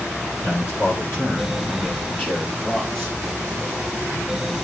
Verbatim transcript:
Now its farther turn, we get Charing Cross.